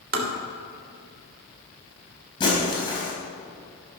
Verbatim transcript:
(no speech)